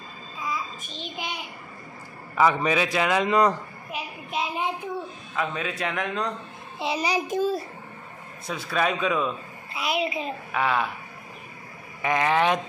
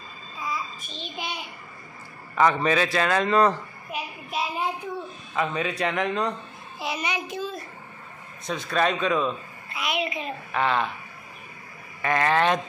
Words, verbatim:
आख मेरे channel no आख मेरे चैनल नो सब्सक्राइब करो हाँ।